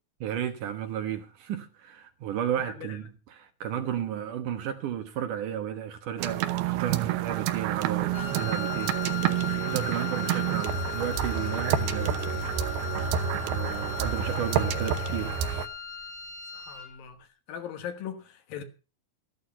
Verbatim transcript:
يا ريت يا عم، يلا بينا. والله الواحد نعمل ايه؟ كان كان اكبر اكبر مشاكله يتفرج على ايه او ايه ده، يختار ده يختار لعبه ايه يلعبها ولا يشتري لعبه ايه. ده كان اكبر مشاكل عنده. دلوقتي الواحد آه، عنده مشاكل اكبر من كده بكتير. سبحان الله. كان اكبر مشاكله هي